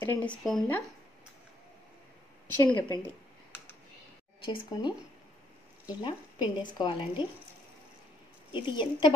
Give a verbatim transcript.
రెండు స్పూన్ల శనగపిండి చేసుకొని ఇలా పిండేసుకోవాలండి. ఇది ఎంత